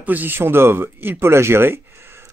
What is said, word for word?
position d'O V, il peut la gérer.